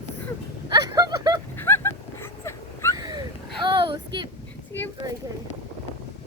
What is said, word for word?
Oh, skip. Skip. Okay.